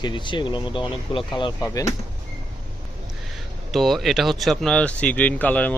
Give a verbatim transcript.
দিচ্ছি এগুলোর মধ্যে অনেকগুলো কালার পাবেন। তো এটা হচ্ছে আপনার সি গ্রিন কালারের